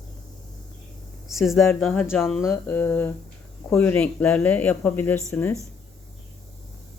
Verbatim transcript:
Sizler daha canlı e, koyu renklerle yapabilirsiniz.